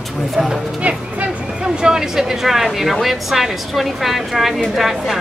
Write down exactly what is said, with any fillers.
twenty-five. Yeah, come, come join us at the drive-in. Our website is twenty-five drive in dot com.